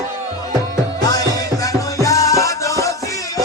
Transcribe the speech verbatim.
(no speech)